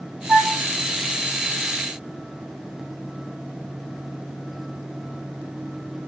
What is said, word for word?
(no speech)